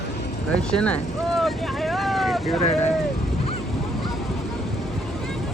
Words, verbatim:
काही विषय नाही.